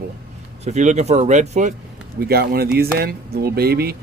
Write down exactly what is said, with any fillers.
So if you're looking for a redfoot, we got one of these in, the little baby.